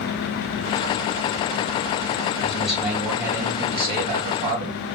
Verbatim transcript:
Has Miss Langmore had anything to say about her father?